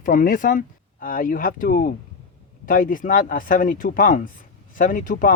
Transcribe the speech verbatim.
from Nissan, uh, you have to tie this knot at seventy-two pounds. seventy-two pounds.